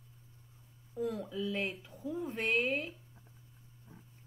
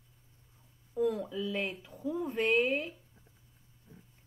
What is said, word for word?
On les trouvait